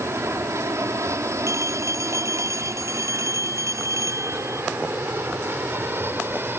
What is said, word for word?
(no speech)